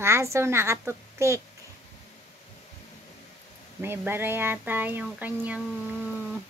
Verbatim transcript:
Aso nakatutpik. May bara yata yung kanyang